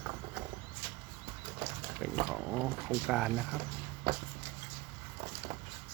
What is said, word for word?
เป็นของโครงการนะครับ